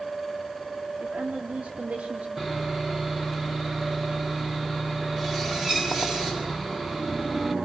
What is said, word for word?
If under these conditions,